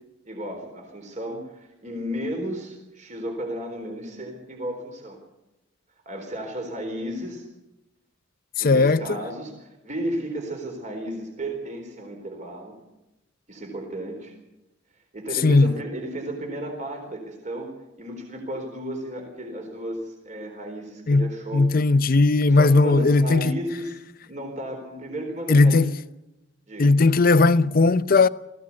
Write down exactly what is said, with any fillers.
igual a função e menos x ao quadrado menos c igual a função. Aí você acha as raízes, certo, casos, verifica se essas raízes pertencem ao intervalo, isso é importante. Então ele fez, a, ele fez a primeira parte da questão e multiplicou as duas, as duas é, raízes que ele achou. Entendi, mas não, ele tem que... Não tá, primeiro que ele tem, ele tem que levar em conta